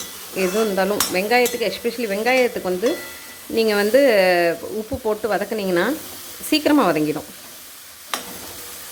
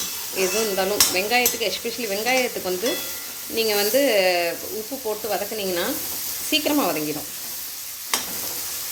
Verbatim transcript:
எதுவும் இருந்தாலும் வெங்காயத்துக்கு எஸ்பெஷலி வெங்காயத்துக்கு வந்து நீங்கள் வந்து உப்பு போட்டு வதக்குனிங்கன்னா சீக்கிரமாக வதங்கிடும்.